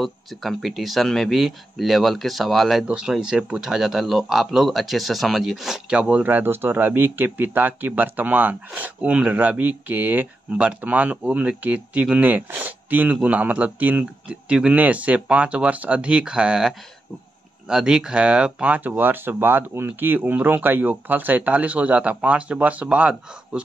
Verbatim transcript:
Competition में भी level के सवाल है दोस्तों, इसे पूछा जाता है। लो आप लोग अच्छे से समझिए क्या बोल रहा है दोस्तों। रवि के पिता की वर्तमान उम्र रवि के वर्तमान उम्र के तिगुने तीन गुना मतलब तीन तिगुने से पाँच वर्ष अधिक है अधिक है पाँच वर्ष बाद उनकी उम्रों का योगफल सैंतालीस हो जाता है। पाँच वर्ष बाद उस